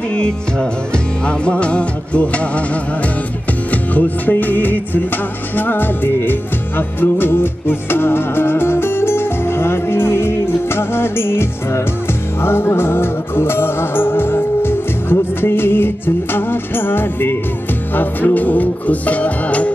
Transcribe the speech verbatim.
आमाको हात खोज्दै छन् आँखाले आफ्नो उसार खाली खाली छ आमाको हात खोज्दै छन् आँखाले आफ्नो खुसार